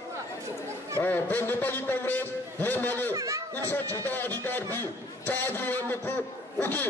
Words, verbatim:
नेपाली कांग्रेस यसले उसो छिटो अधिकार दियो चाजु मुखु उकी